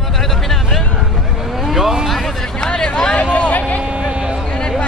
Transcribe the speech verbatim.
Ja.